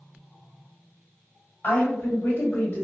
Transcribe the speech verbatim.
I have been really, really